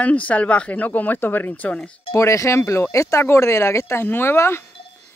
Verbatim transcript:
salvajes, ¿no? Como estos berrinchones. Por ejemplo, esta cordera, que esta es nueva,